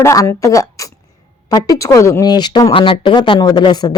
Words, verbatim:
కూడా అంతగా పట్టించుకోదు, మీ ఇష్టం అన్నట్టుగా తను వదిలేస్తుంది.